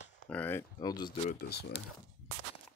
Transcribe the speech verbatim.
Alright, I'll just do it this way.